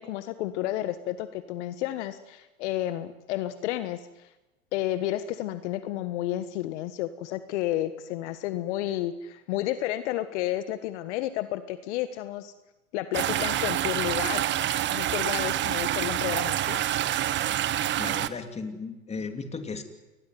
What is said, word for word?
como esa cultura de respeto que tú mencionas eh, en los trenes. Eh, vieras que se mantiene como muy en silencio, cosa que se me hace muy, muy diferente a lo que es Latinoamérica, porque aquí echamos la plática en cualquier lugar. No sé alguna vez me he visto en un programa así. La verdad es que eh, he visto que es